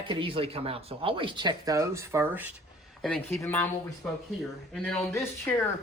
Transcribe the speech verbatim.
could easily come out. So always check those first. And then keep in mind what we spoke here. And then on this chair,